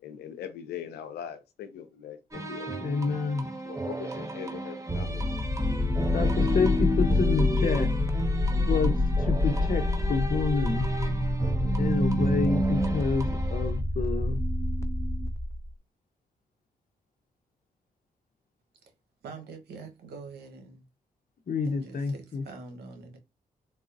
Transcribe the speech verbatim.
and, and every day in our lives. Thank you, Uncle Nate. Thank you. Amen. Doctor Stacy puts in the chat was to protect the woman in a way because of the Mom Debbie, I can go ahead and read it. Thank you. Expound on it.